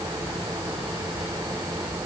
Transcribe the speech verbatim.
(no speech)